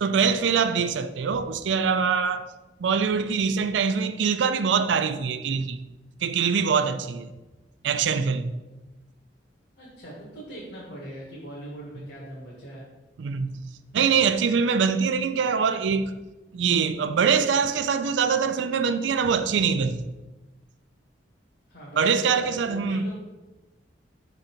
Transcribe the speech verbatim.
तो twelfth fail आप देख सकते हो। उसके अलावा बॉलीवुड की रिसेंट टाइम्स में किल का भी बहुत तारीफ हुई है, किल की कि किल भी बहुत अच्छी है एक्शन फिल्म। अच्छा, तो देखना पड़ेगा कि बॉलीवुड में क्या दम बचा है। नहीं नहीं अच्छी फिल्में बनती है, लेकिन क्या है और एक ये बड़े स्टार्स के साथ जो ज्यादातर फिल्में बनती है ना वो अच्छी नहीं बनती। हाँ, बड़े स्टार के साथ हम